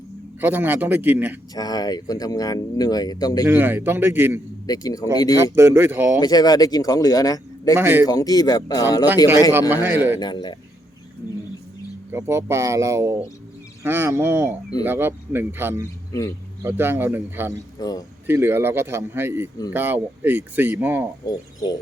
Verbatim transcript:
เขาทำงานต้องได้กินไงใช่คนทำงานเหนื่อยต้องได้กินเหนื่อยต้องได้กินได้กินของดีๆเดินด้วยท้องไม่ใช่ว่าได้กินของเหลือนะได้กินของที่แบบเราเตรียมไว้ทำมาให้เลยนั่นแหละกระเพาะปลาเราห้าหม้อแล้วก็หนึ่งพันเขาจ้างเราหนึ่งพันที่เหลือเราก็ทำให้อีกเก้าอีกสี่หม้อโอ้โห